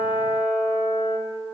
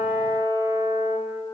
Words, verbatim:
(no speech)